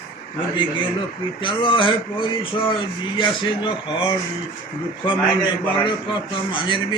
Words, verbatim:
যদি গেল পিতালহে পরিচয় দিয়াছে যখন দুঃখ মনে বলে কত মাঝের